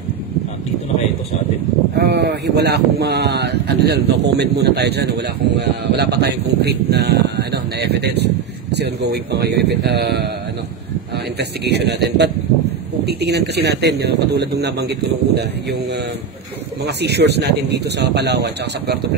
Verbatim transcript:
Ah, dito na kayo ito sa atin. Uh, wala akong uh, ano dyan, no comment muna tayo dyan. Wala akong uh, wala pa tayong concrete na ano na evidence kasi ongoing pa ngayon uh, ano uh, investigation natin. But kung titingnan kasi natin, you know, katulad nung nabanggit ko nung una, yung uh, mga seashores natin dito sa Palawan at sa Puerto